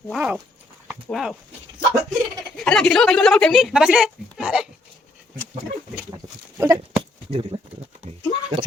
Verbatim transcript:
Wow. Wow. Ano lagi dulu, kayo naman Femi. Nabasile. Are.